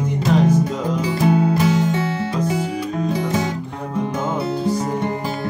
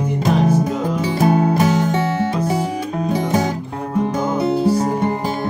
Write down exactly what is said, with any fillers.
nice girl, but Sue doesn't have a lot to say.